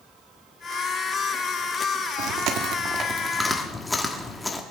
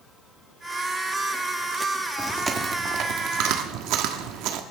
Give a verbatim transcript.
(no speech)